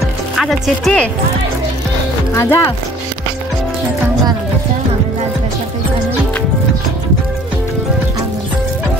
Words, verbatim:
आज छिट्टी आज काम गर्नुहुँदैछ हाम्रो दाजुभाइ सबैजना